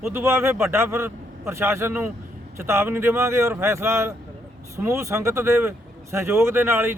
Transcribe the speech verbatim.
ਉਸ ਤੋਂ ਬਾਅਦ ਫਿਰ ਵੱਡਾ ਫਿਰ ਪ੍ਰਸ਼ਾਸਨ ਨੂੰ ਚੇਤਾਵਨੀ ਦੇਵਾਂਗੇ ਔਰ ਫੈਸਲਾ ਸਮੂਹ ਸੰਗਤ ਦੇ ਸਹਿਯੋਗ ਦੇ ਨਾਲ ਹੀ